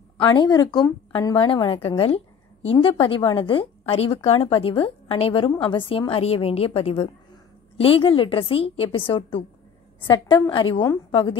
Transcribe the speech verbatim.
அனைவருக்கும் அன்பான வணக்கங்கள். இந்த பதிவானது அறிவுக்கான பதிவு, அனைவரும் அவசியம் அறிய வேண்டிய பதிவு. லீகல் லிட்ரஸி எபிசோட் டூ, சட்டம் அறிவோம் பகுதி